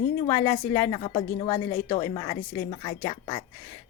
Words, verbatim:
Niniwala sila na kapag ginawa nila ito ay maaari sila maka-jackpot.